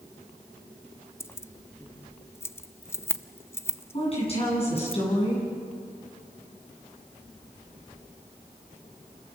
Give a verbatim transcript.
Won't you tell us a story?